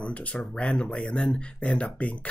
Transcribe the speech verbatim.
sort of randomly, and then they end up being